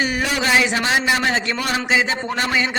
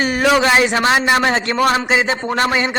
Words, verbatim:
hello guys, हमारा नाम है हकीमो, हम करे थे पूना में